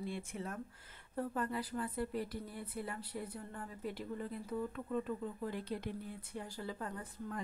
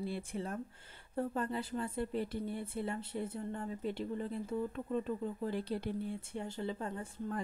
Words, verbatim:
নিয়েছিলাম। তো পাঙ্গাস মাছের পেটি নিয়েছিলাম, সেই জন্য আমি পেটিগুলো কিন্তু টুকরো টুকরো করে কেটে নিয়েছি। আসলে পাঙ্গাস মাছ